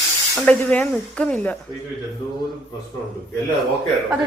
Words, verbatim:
ഇത് വേഗം നിൽക്കുന്നില്ല. അത്